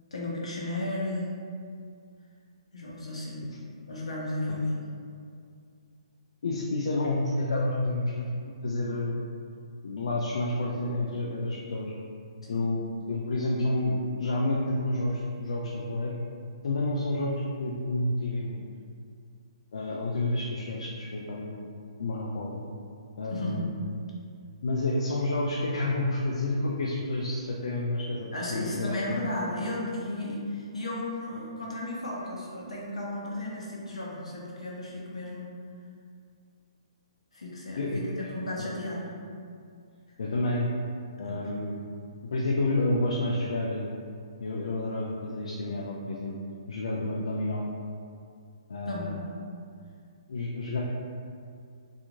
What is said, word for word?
Tenho o Pictionary, jogos assim, para jogarmos em família. Isso, isso é bom, porque acaba por também fazer eh, laços mais fortes entre, entre as pessoas. Eu, eu, por exemplo, não, já há muito tempo que não jogo jogos de tabuleiro. Também não são jogos que, que me motivem muito. Ah, a última vez que joguei, acho que joguei para aí o Monopoly. Ahm, mas é, são jogos que acabam por fazer com que as pessoas se chateiem umas com as outras. Assim, isso E, e também acho é que é bom. verdade. Eu, e, e eu, no- contra mim, falo que eu sou- tenho um bocado para perder nesse tipo de jogos, não sei porquê, mas fico mesmo, fico, se- Eu, fico sempre um bocado chateada. eu também. ahm, por isso é que eu, eu gosto mais de jogar. eh, Eu, eu adorava fazer isto em minha avó, por exemplo, jogar dom- dominó. Então, ahm, j- jogar.